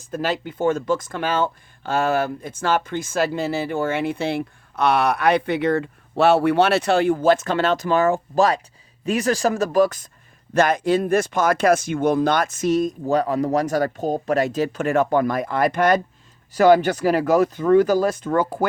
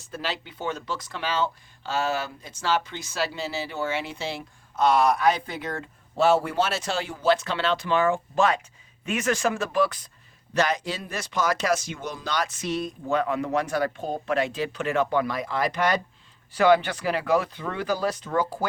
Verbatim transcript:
the night before the books come out. Um, it's not pre-segmented or anything. Uh, I figured, well, we want to tell you what's coming out tomorrow, but these are some of the books that in this podcast you will not see what on the ones that I pull, but I did put it up on my iPad. So I'm just going to go through the list real quick.